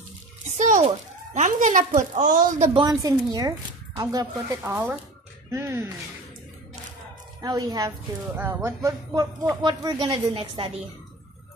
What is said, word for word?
So, I'm gonna put all the buns in here. I'm gonna put it all. Hmm. Now we have to, uh, what, what, what, what, what we're gonna do next, Daddy?